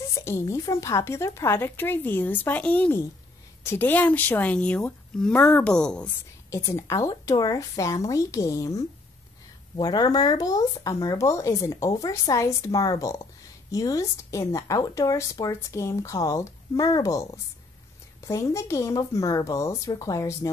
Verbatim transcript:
This is Amy from Popular Product Reviews by Amy. Today I'm showing you Merbles. It's an outdoor family game. What are marbles? A marble is an oversized marble used in the outdoor sports game called marbles. Playing the game of marbles requires no